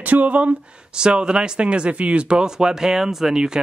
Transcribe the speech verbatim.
two of them. So the nice thing is if you use both web hands, then you can